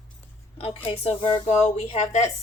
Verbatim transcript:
Okay, so Virgo, we have that